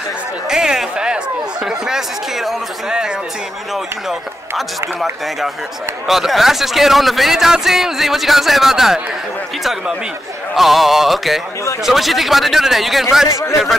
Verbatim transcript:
And the fastest kid on the female team, you know, you know, I just do my thing out here. Oh, the fastest kid on the female team? Z, what you gotta say about that? He talking about me. Oh, okay. So what you think about to do today? You getting fresh?